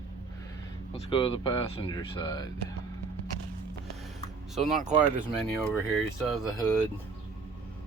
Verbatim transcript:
Let's go to the passenger side. So not quite as many over here. You still have the hood,